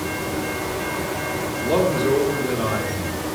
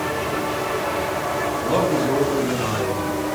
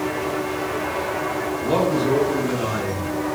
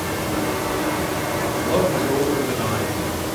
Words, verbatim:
Love was open and I